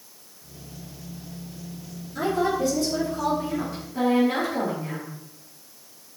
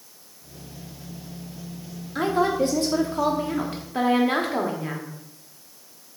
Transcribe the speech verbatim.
I thought business would have called me out, but I am not going now.